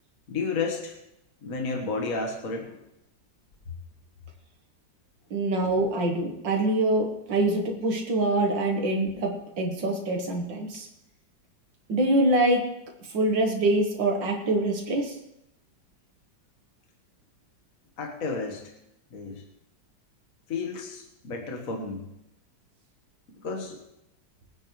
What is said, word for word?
Do you rest when your body asks for it? Now I do. Earlier, I used to push too hard and end up exhausted sometimes. Do you like full rest days or active rest days? Active rest days feels better for me because